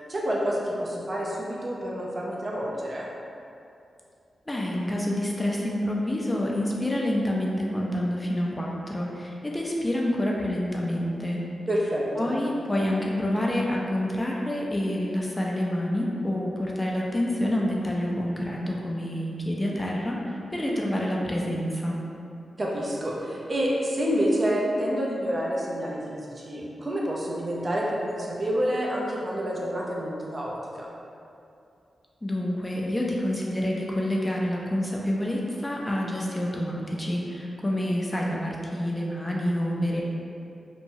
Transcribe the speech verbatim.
C'è qualcosa che posso fare subito per non farmi travolgere? Beh, in caso di stress improvviso, inspira lentamente contando fino a quattro ed espira ancora più lentamente. Perfetto. Poi puoi anche provare a contrarre e rilassare le mani o portare l'attenzione a un dettaglio concreto come i piedi a terra per ritrovare la presenza. Capisco. E se invece tendo ad ignorare i segnali fisici, come posso diventare più consapevole anche quando la giornata è molto caotica? Dunque, io ti consiglierei di collegare la consapevolezza a gesti automatici, come, sai, lavarti le mani o bere